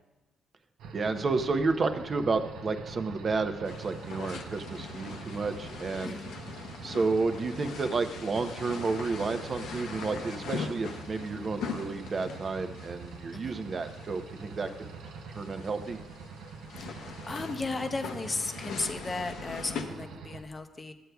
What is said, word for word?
Yeah, and so so you're talking too about like some of the bad effects, like you know, on Christmas eating too much, and so do you think that like long term over reliance on food, you know, like especially if maybe you're going through a really bad time and you're using that to cope, do you think that could turn unhealthy? Um, yeah, I definitely s- can see that as something that can be unhealthy.